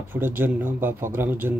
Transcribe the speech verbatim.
ফুডের জন্য বা প্রোগ্রামের জন্য